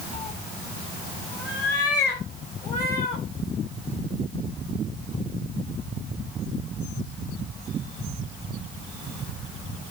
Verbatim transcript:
(no speech)